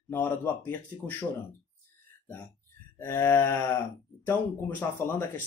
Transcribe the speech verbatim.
na hora do aperto ficam chorando. Tá? É, então, como eu estava falando, a questão